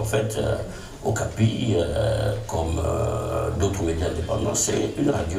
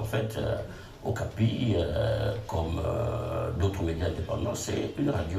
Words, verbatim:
En fait, euh, Okapi, euh, comme euh, d'autres médias indépendants, c'est une radio